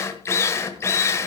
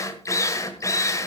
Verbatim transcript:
(no speech)